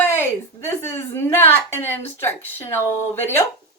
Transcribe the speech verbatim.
Anyways, this is not an instructional video.